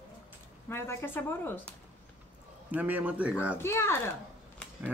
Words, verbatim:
Mas até que é saboroso. Não é meio amanteigado. Kiara!